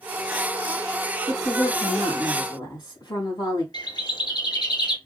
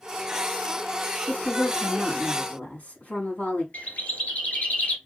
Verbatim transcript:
Hit the hook or not, nevertheless, from a volley.